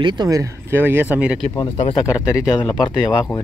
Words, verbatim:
Listo, mire, que belleza, mire aquí por donde estaba esta carreterita en la parte de abajo, mire.